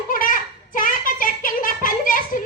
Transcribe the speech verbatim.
కూడా చాకచక్యంగా పనిచేస్తున్నారు.